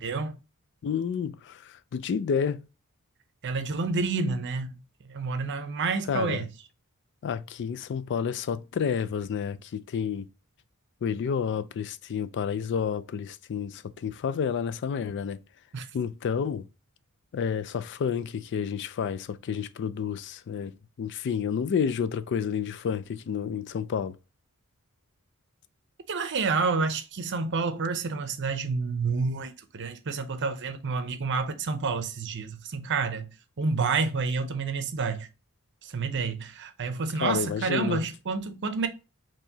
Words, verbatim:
entendeu? Hum, não tinha ideia. Ela é de Londrina, né? Eu moro na, mais para Cara, oeste. aqui em São Paulo é só trevas, né? Aqui tem o Heliópolis, tem o Paraisópolis, tem, só tem favela nessa merda, né? Então, é só funk que a gente faz, só que a gente produz. É, enfim, eu não vejo outra coisa além de funk aqui no, em São Paulo. É que, na real, eu acho que São Paulo, por ser uma cidade muito grande, por exemplo, eu tava vendo com meu amigo o mapa de São Paulo esses dias. Eu falei assim, cara, um bairro aí é o tamanho da minha cidade. Pra você ter uma ideia. Aí eu falei assim, Cara, nossa, caramba, imagino. acho que quanto, quanto